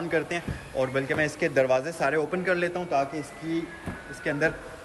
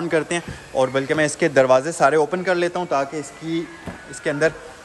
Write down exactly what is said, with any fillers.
करते हैं। और बल्कि मैं इसके दरवाजे सारे ओपन कर लेता हूँ ताकि इसकी इसके अंदर